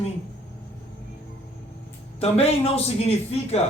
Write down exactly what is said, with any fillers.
Também não significa